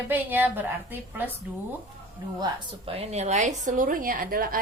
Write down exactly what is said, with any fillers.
B nya berarti plus dua supaya nilai seluruhnya adalah A.